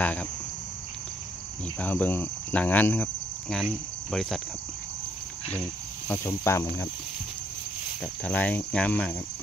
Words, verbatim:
ครับนี่พามาเบิ่งหน้างานครับงานบริษัทครับเบิ่งมาชมปาล์มกันครับแต่ทลายงามมากครับ